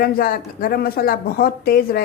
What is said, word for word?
गरम मसाला बहुत तेज़ रहे